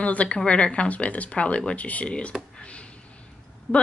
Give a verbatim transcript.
the converter it comes with is probably what you should use.